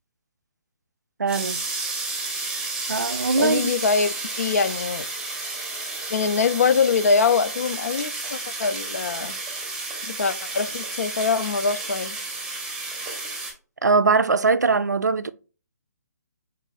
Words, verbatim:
Kan. Ay, hindi kaya hindi yani. Yani nesbarda lo vida ya وقتهم قوي بتاع رسم السيطرة على الموضوع شوية. اه بعرف اسيطر على الموضوع بدون